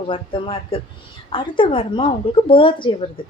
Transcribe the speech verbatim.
வருத்தமாக இருக்குது. அடுத்த வாரமாக அவங்களுக்கு பர்த்டே வருது.